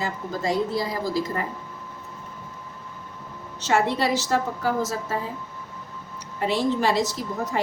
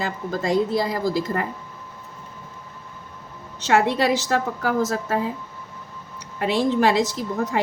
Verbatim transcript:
आपको बता ही दिया है, वो दिख रहा है। शादी का रिश्ता पक्का हो सकता है। अरेंज मैरिज की बहुत हाई